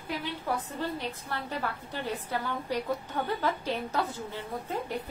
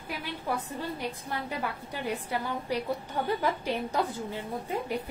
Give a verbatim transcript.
payment possible, next মান্থে বাকিটা rest amount pay করতে হবে, বাট টেন্থ অফ জুনের মধ্যে